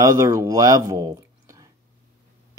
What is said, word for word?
another level